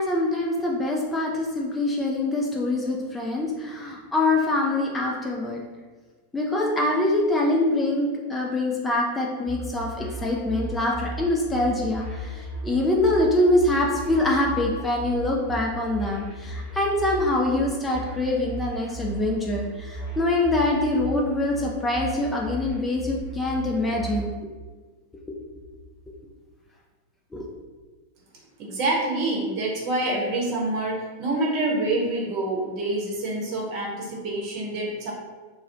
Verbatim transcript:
Sometimes the best part is simply sharing the stories with friends or family afterward. Because every retelling bring, uh, brings back that mix of excitement, laughter, and nostalgia. Even though little mishaps feel epic when you look back on them, and somehow you start craving the next adventure, knowing that the road will surprise you again in ways you can't imagine. Exactly. That's why every summer, no matter where we go, there is a sense of anticipation that